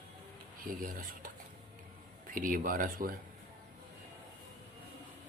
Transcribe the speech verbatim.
ये ग्यारह सौ तक, फिर ये बारह सौ है,